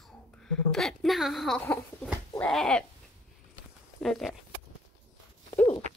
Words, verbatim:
Flip, no. Flip. Okay. Ooh,